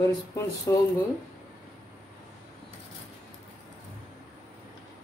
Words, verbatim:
ஒரு ஸ்பூன் சோம்பு,